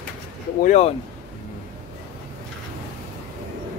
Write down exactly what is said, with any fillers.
Ito po yun.